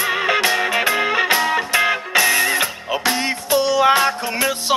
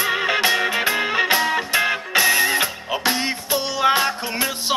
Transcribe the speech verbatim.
Before I commit some